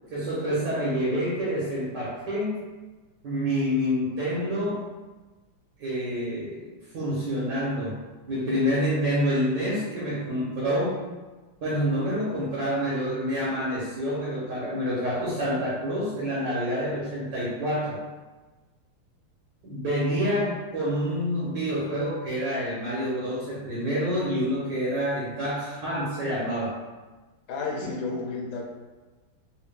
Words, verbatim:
Qué sorpresa me llevé que desempaqué mi Nintendo eh, funcionando. Mi primer Nintendo, el N E S que me compró, bueno, no me lo compraron, me, lo, me amaneció, me lo, tra me lo trajo Santa Claus en la Navidad del ochenta y cuatro. Venía con un videojuego que era el Mario Bros. El primero y uno que era el Duck Hunt se llamaba. Ay, sí, lo jugué.